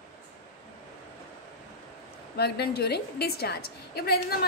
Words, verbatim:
work done during discharge. If